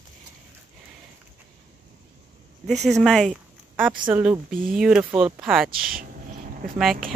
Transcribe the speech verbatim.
This is my absolute beautiful patch with my